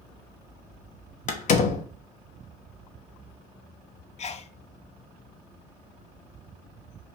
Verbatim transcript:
(no speech)